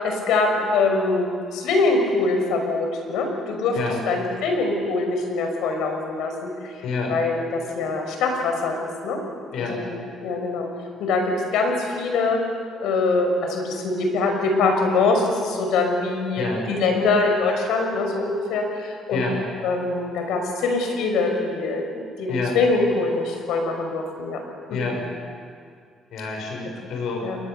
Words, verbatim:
Es gab, ähm, Swimmingpool-Verbot, ne? Du durftest Ja. deinen Swimmingpool nicht mehr volllaufen lassen, Ja. weil das ja Stadtwasser ist, ne? Also Ja. die ja genau. Und da gibt's ganz viele, äh also das sind Depart Départements, das ist so dann wie hier Ja. die Länder in Deutschland, ne, so ungefähr. Und, Ja. ähm, da gab's ziemlich viele, die die den Ja. Swimmingpool nicht voll machen durften, ja. Mhm. Ja. Ja, ich Ja. also Ja.